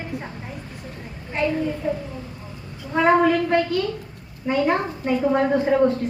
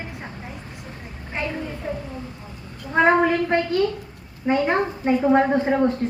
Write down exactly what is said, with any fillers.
काही तुम्हाला मुलींपैकी नाही ना? नाही, तुम्हाला दुसऱ्या गोष्टी